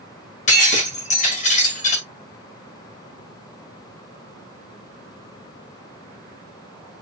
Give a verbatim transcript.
(no speech)